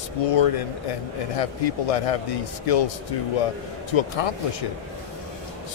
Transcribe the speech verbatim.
explored and, and, and have people that have the skills to, uh, to accomplish it.